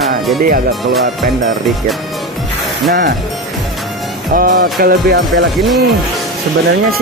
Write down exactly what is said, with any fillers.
Nah, jadi agak keluar fender dikit. Nah, uh, kelebihan pelek ini sebenarnya sih